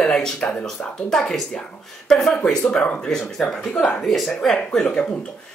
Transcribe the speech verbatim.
la laicità dello Stato, da cristiano. Per far questo però non devi essere un cristiano particolare, devi essere eh, quello che appunto